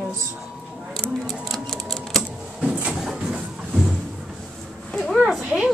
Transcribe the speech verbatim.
Wait, where are the hands?